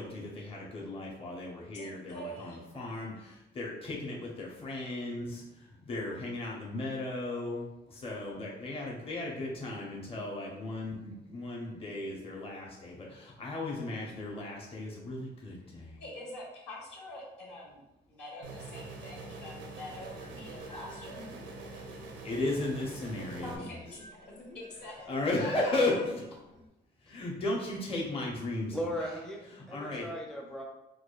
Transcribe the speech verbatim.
that they had a good life while they were here. They were like on the farm. They're kicking it with their friends. They're hanging out in the meadow. So like they had a they had a good time until like one one day is their last day. But I always imagine their last day is a really good day. Hey, is a pasture and a meadow the same thing? Would a meadow be a pasture? It is in this scenario. Okay, doesn't make sense. All right. Don't you take my dreams, Laura? Have you ever All right. tried uh,